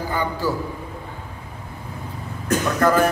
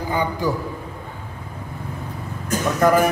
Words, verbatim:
Abduh, perkara yang